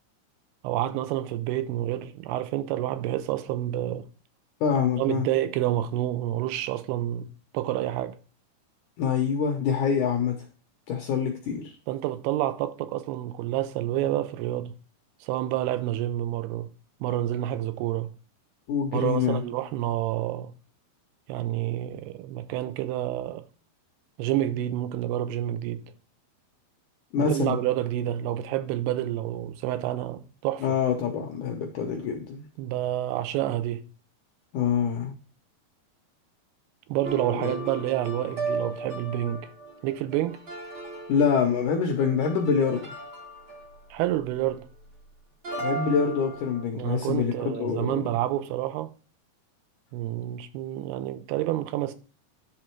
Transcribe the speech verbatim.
او قعدنا مثلا في البيت من غير، عارف انت الواحد بيحس اصلا ب- هو فاهمك اه. متضايق كده ومخنوق وملوش اصلا طاقة لأي حاجة. ايوه دي حقيقة عامة، بتحصل لي كتير. فانت بتطلع طاقتك اصلا كلها سلبية بقى في الرياضة، سواء بقى لعبنا جيم مرة، مرة نزلنا حجز كورة، مرة مثلا وجرينا. رحنا يعني مكان كده، جيم جديد، ممكن نجرب جيم جديد، ممكن نلعب مثلا. رياضة جديدة. لو بتحب البادل، لو سمعت عنها تحفة، اه طبعا بحب البادل جدا. بعشقها دي. اه. برضو لو الحاجات بقى اللي هي على الواقف دي، لو بتحب البينج، ليك في البينج. لا ما بحبش بينج، بحب البلياردو. حلو البلياردو. بحب البلياردو اكتر من بينج، انا بحس كنت زمان البلياردو. بلعبه بصراحة، مش من يعني تقريبا من خمس